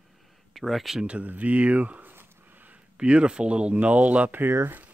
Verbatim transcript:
direction to the view. Beautiful little knoll up here.